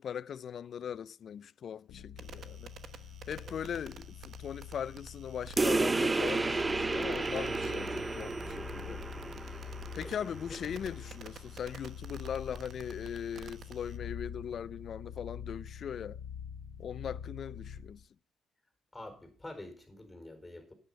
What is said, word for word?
para kazananları arasındaymış tuhaf bir şekilde yani. Hep böyle Tony Ferguson'ı başka Peki abi bu şeyi ne düşünüyorsun? Sen YouTuber'larla hani e, Floyd Mayweather'lar bilmem ne falan dövüşüyor ya. Onun hakkında ne düşünüyorsun? Abi para için bu dünyada yapıp